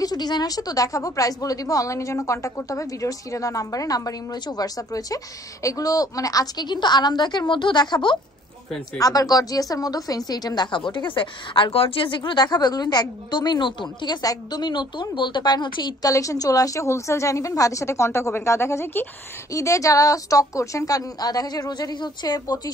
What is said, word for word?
কিছু ডিজাইন আসছে তো দেখাবো, প্রাইস বলে দিব। অনলাইনের জন্য কন্ট্যাক্ট করতে হবে ভিডিওর স্ক্রিনে দেওয়া নাম্বারে, নাম্বার ইম রয়েছে, হোয়াটসঅ্যাপ রয়েছে। এগুলো মানে আজকে কিন্তু আরামদায়কের মধ্যেও দেখাবো, আবার গর্জিয়াস এর মধ্যে ফ্যান্সি আইটেম দেখাবো, ঠিক আছে। আর গর্জিয়াস যেগুলো দেখাবো এগুলো কিন্তু একদমই নতুন, ঠিক আছে, একদমই নতুন বলতে পারেন হচ্ছে ঈদ কালেকশন চলে আসছে। হোলসেল জানিবেন, ভাইদের সাথে কন্ট্যাক্ট করবেন, কারণ দেখা যায় কি ঈদে যারা স্টক করছেন, কারণ দেখা যায় রোজার ঈদ হচ্ছে পঁচিশ